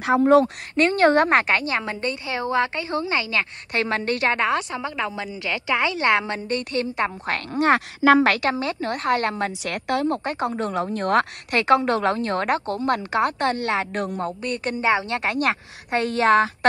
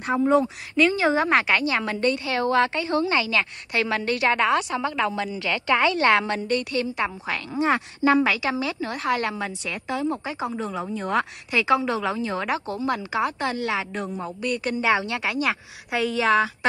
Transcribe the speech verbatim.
thông luôn. Nếu như mà cả nhà mình đi theo cái hướng này nè, thì mình đi ra đó xong bắt đầu mình rẽ trái là mình đi thêm tầm khoảng năm bảy trăm mét nữa thôi là mình sẽ tới một cái con đường lộ nhựa. Thì con đường lộ nhựa đó của mình có tên là đường Mộ Bia Kinh Đào nha cả nhà. Thì từ